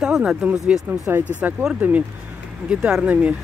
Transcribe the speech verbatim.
прочитала на одном известном сайте с аккордами гитарными